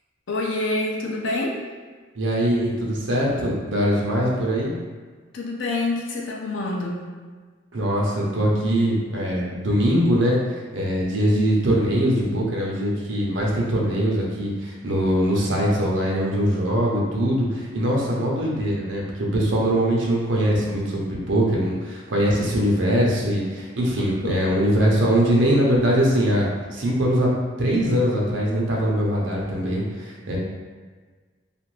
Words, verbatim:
Oiê, tudo bem? E aí, tudo certo? Nada demais por aí? Tudo bem, o que que você tá arrumando? Nossa, eu tô aqui, é, domingo, né? É, dias de torneios de pôquer, é o dia que mais tem torneios aqui no, nos sites online onde eu jogo e tudo. E nossa, mó doideira, né? Porque o pessoal normalmente não conhece muito sobre pôquer, não conhece esse universo e, enfim, é um universo onde nem, na verdade, assim, há cinco anos, a- três anos atrás nem tava no meu radar também.